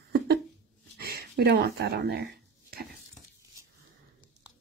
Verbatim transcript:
We don't want that on there. Okay.